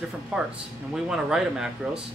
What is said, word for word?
different parts, and we want to write a macros.